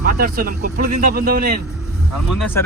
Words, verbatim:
ಮಾತಾಡ್ಸು, ನಮ್ ಕೊಪ್ಪಳದಿಂದ ಬಂದವನೇ. ನಾನು ಮುಂದೆ ಸರ್